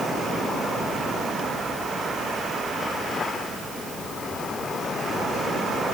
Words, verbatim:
(no speech)